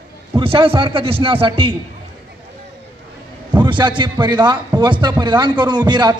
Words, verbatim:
पुरुषांसारखं दिसण्यासाठी पुरुषाची परिधान वस्त्र परिधान करून उभी राहते.